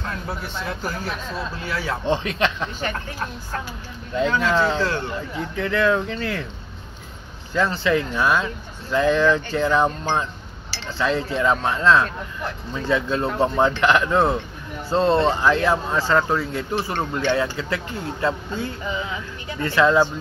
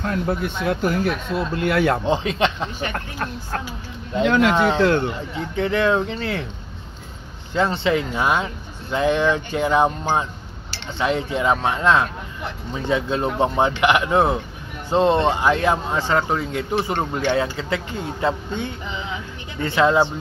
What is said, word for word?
Kan bagi seratus ringgit suruh beli ayam. Oh iya. Macam mana cerita tu? Cerita dia begini. Yang saya ingat, saya Cik Rahmat, saya Cik Rahmat lah, menjaga lubang badak tu. So ayam seratus ringgit tu suruh beli ayam Kentucky, tapi disalah beli